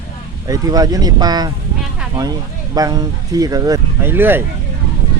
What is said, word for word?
ไอ้ที่ว่าอยู่ในป่าหอยบางที่ก็เอิ้นหอยเลื่อย